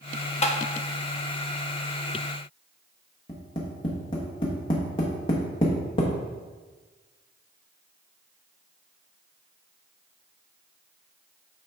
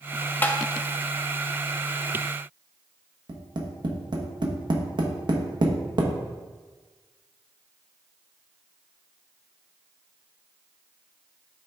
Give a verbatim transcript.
(no speech)